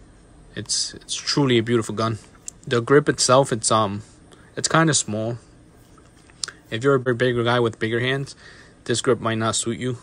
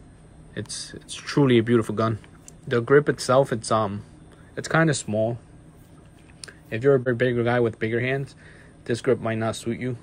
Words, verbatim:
It's it's truly a beautiful gun. The grip itself, it's um it's kind of small. If you're a bigger guy with bigger hands, this grip might not suit you.